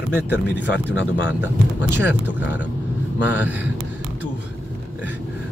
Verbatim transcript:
Permettermi di farti una domanda? Ma certo, cara, ma tu